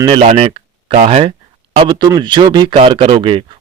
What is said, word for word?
लाने का है। अब तुम जो भी कार्य करोगे